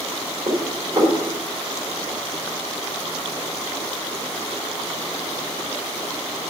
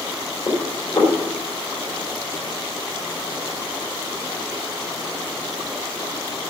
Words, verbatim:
(no speech)